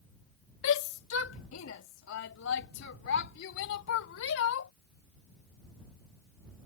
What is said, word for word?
Mister Penis, I'd like to wrap you in a burrito.